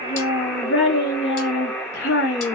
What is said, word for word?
You're running out of time.